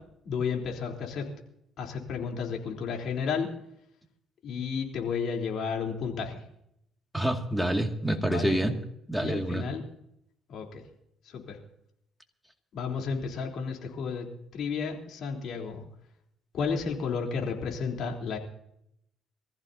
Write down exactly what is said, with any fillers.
voy a empezarte a hacer, a hacer preguntas de cultura general y te voy a llevar un puntaje, Ajá, dale, me parece ¿vale? bien. Y Dale al de una. final, ok, súper. Vamos a empezar con este juego de trivia. Santiago, ¿cuál es el color que representa la